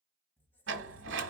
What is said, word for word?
(no speech)